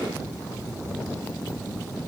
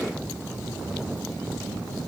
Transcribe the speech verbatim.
(no speech)